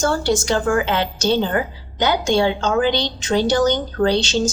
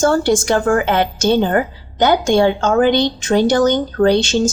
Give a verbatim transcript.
soon discover at dinner that they are already dwindling rations